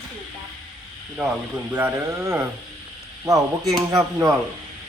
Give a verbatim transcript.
พี่น้องอย่าเพิ่งเบื่อเด้อว้าวบ่เก่งครับพี่น้อง